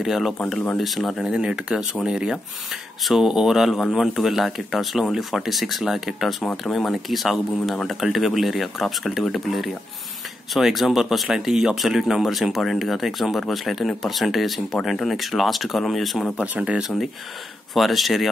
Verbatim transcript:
ఏరియాలో పంటలు పండిస్తున్నారు అనేది నెట్గా సోన్ area. So overall one one twelve lakh హెక్టార్స్లో only forty six lakh hectares మాత్రమే మనకి సాగు భూమి ఉందన్నమాట, cultivable area, crops cultivatable area. So exam పర్పస్లో అయితే ఈ అబ్సల్యూట్ నెంబర్స్ ఇంపార్టెంట్ కదా, ఎగ్జామ్ పర్పస్లో అయితే నీకు పర్సెంటేజెస్ ఇంపార్టెంట్. నెక్స్ట్ లాస్ట్ కాలం చేసి మనకు పర్సెంటేజెస్ ఉంది. Forest area